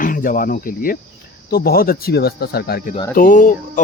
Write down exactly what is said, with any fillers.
जवानों के लिए, तो बहुत अच्छी व्यवस्था सरकार के द्वारा। तो